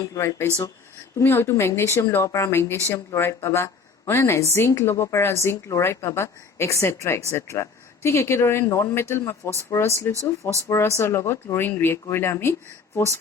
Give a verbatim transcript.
chloride পাইছো তুমি হয়তো ম্যাগনেসিয়াম লব পাৰা ম্যাগনেসিয়াম ক্লৰাইড পাবা মানে নাই জিংক লব পাৰা জিংক ক্লৰাইড পাবা এটসেট্ৰা এটসেট্ৰা ঠিক একেদৰে নন মেটাল মই ফসফৰাস লৈছো ফসফৰাসৰ লগত ক্লোৰিন ৰিয়েক্ট কৰিলে আমি